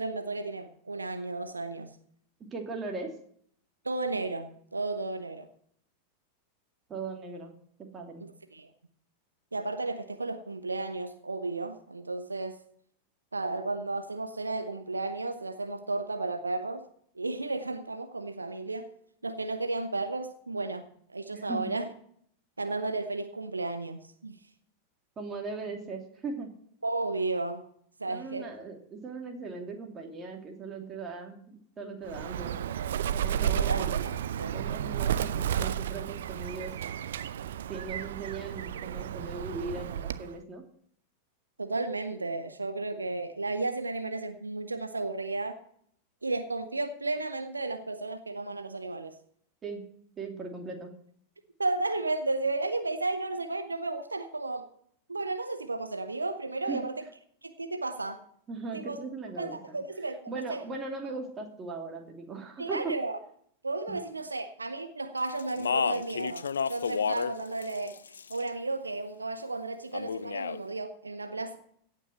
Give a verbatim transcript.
El patrón que tiene un año, dos años. ¿Qué color es? Todo negro, todo, todo negro. Todo negro, qué padre. Sí. Y aparte le festejo los cumpleaños, obvio. Entonces, claro, cuando hacemos cena de cumpleaños, le hacemos torta para perros y le cantamos con mi familia. Los que no querían perros, bueno, ellos ahora cantándole feliz cumpleaños. Como debe de ser. Obvio. O sea, Son que... una, son una excelente compañía que solo te da, solo te da amor. Nosotros con ellos, sí, nos enseñan cómo vivir en ocasiones, ¿no? Totalmente. Yo creo que la vida sin animales es mucho más aburrida y desconfío plenamente de las personas que no aman a los animales. Sí, sí, por completo. Totalmente. Si alguien me dice, ay, no, los animales no me gustan, es como, bueno, no sé si podemos ser amigos primero y aparte, ¿qué, qué, qué te pasa? Ajá, ¿qué te en la cabeza? Bueno, bueno, no me gustas tú ahora, te digo. Claro. Podemos decir, no sé, a mí los caballos... Mom, can you turn off the water? Un amigo que un caballo cuando era chica... I'm moving out. En una plaza.